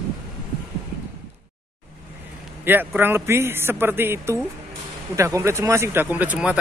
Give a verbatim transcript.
Ya kurang lebih seperti itu. Udah komplit semua sih, udah komplit semua.